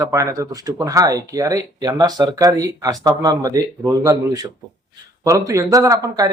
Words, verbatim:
पाहण्याचा दृष्टिकोन हा आहे की अरे यांना सरकारी आस्थापनांमध्ये रोजगार मिळू शकतो, परंतु एकदा जर आपण कार्य